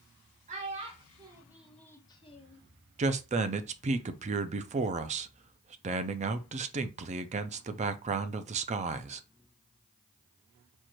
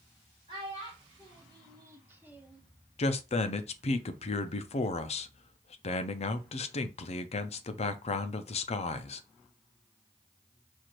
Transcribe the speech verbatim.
I actually need to. Just then its peak appeared before us, standing out distinctly against the background of the skies.